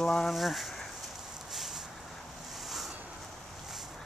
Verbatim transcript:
liner.